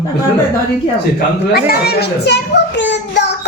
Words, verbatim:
Nakaka, no, di chiamo. Sì, tanto la